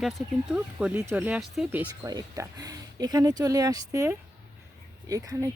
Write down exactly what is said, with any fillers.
গাছে কিন্তু কলি চলে আসছে বেশ কয়েকটা। এখানে চলে আসছে, এখানে